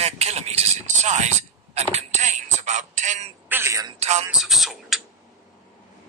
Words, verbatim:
kilometers in size and contains about ten billion tons of salt.